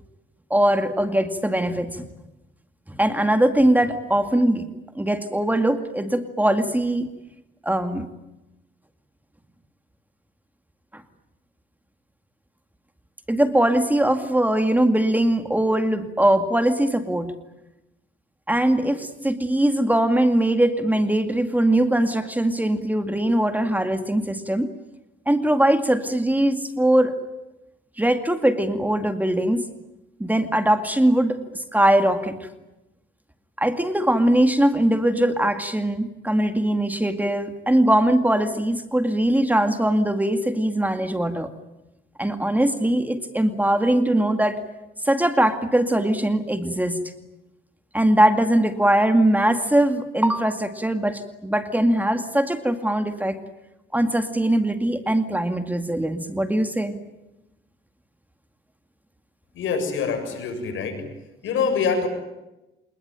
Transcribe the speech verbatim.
or, or gets the benefits. And another thing that often g- gets overlooked is the policy, um, is the policy of uh, you know building old uh, policy support. And if cities government made it mandatory for new constructions to include rainwater harvesting system and provide subsidies for retrofitting older buildings, then adoption would skyrocket. I think the combination of individual action, community initiative, and government policies could really transform the way cities manage water. And honestly, it's empowering to know that such a practical solution exists. And that doesn't require massive infrastructure, but, but can have such a profound effect on sustainability and climate resilience. What do you say? Yes, you're absolutely right. You know, we are